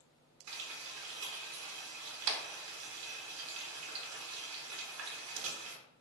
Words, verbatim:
(no speech)